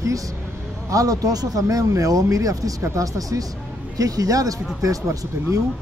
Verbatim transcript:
Αττικής, άλλο τόσο θα μένουν όμηροι αυτής της κατάστασης και χιλιάδες φοιτητές του Αριστοτελείου